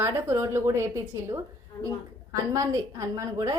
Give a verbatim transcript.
ఆడ పురోట్లు కూడా వేయించిళ్ళు. హనుమాన్ది హనుమాన్ కూడా